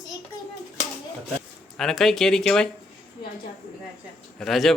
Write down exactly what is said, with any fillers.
આને કઈ કેરી કહેવાય? રાજા